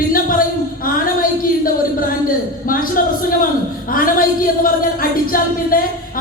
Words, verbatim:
പിന്നെ പറയും ആനമൈക്കിയുടെ ഒരു ബ്രാൻഡ് മാഷിയുടെ പ്രസംഗമാണ്. ആനമൈക്കി എന്ന് പറഞ്ഞാൽ അടിച്ചാൽ പിന്നെ